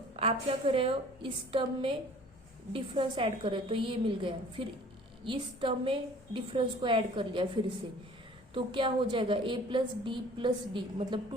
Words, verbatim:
आप क्या कर रहे हो, इस टर्म में डिफरेंस ऐड कर रहे हो तो ये मिल गया, फिर इस टर्म में डिफरेंस को ऐड कर लिया फिर से, तो क्या हो जाएगा, ए प्लस डी प्लस डी मतलब